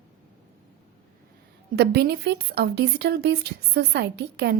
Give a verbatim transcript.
The benefits of digital-based society can